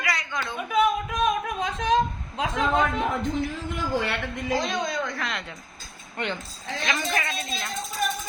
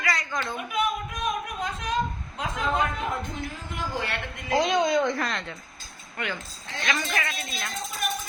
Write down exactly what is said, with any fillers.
Try করো। ওঠো ওঠো ওঠো বসো বসো বসো। ঝুমঝুমিগুলো বই এটা দিলে ওই ওই ওইখানে আছে। ওই এটা মুখের কাছে দিলাম।